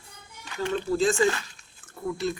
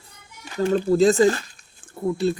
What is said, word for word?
നമ്മൾ പുതിയ സൈഡ് കൂട്ടിൽ